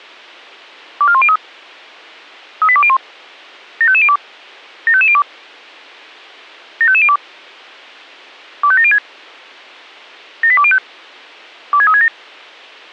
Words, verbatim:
(no speech)